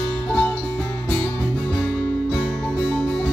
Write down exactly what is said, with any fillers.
(no speech)